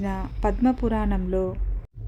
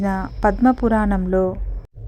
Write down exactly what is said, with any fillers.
పద్మపురాణంలో